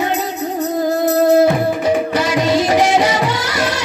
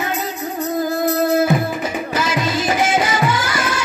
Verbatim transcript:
(no speech)